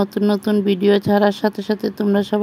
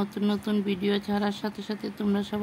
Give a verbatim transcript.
নতুন নতুন ভিডিও ছাড়ার সাথে সাথে তোমরা সবাই